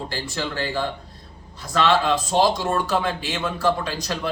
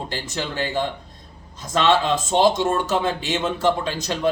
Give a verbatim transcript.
Potential रहेगा। हजार सौ करोड़ का मैं डे वन का पोटेंशियल